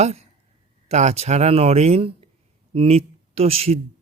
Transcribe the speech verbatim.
তাছাড়া নরেন নিত্যসিদ্ধ